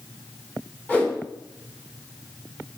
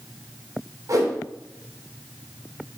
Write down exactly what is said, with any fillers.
(no speech)